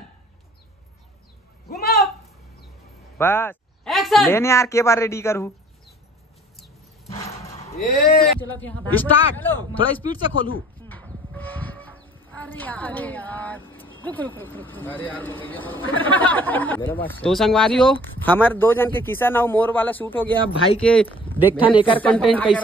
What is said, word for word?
घुमाओ बस एक्शन लेने यार के बार रेडी करूं ये स्टार्ट थोड़ा स्पीड से खोलूं अरे यार अरे यार रुक रुक रुक रुक अरे यार मेरे पास तो संगवारी हो हमारे दो जन के किसान और मोर वाला शूट हो गया भाई के देखता नेकर कंटेंट कैसे